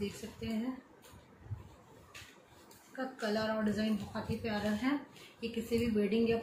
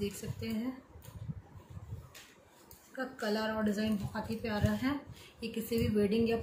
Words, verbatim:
देख सकते हैं इसका कलर और डिज़ाइन काफ़ी प्यारा है। ये किसी भी वेडिंग या